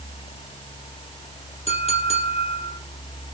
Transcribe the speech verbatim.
(no speech)